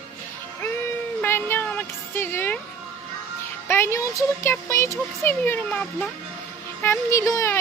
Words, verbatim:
Hmm, ben ne almak isterim? Ben yolculuk yapmayı çok seviyorum abla. Hem Nilo'ya